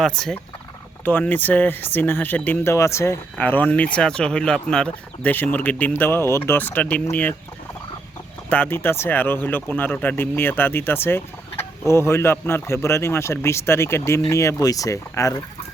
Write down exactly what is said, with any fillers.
আছে। তো ওর নিচে চীনা হাঁসের ডিম দেওয়া আছে, আর ওর নিচে আছে হইল আপনার দেশি মুরগির ডিম দেওয়া। ও দশটা ডিম নিয়ে তা দিত আছে, আরও হইল পনেরোটা ডিম নিয়ে তা দিত আছে। ও হইল আপনার ফেব্রুয়ারি মাসের বিশ তারিখে ডিম নিয়ে বইছে। আর